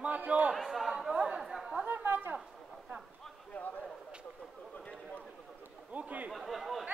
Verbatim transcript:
Macio! Pozor, Macio! Luki!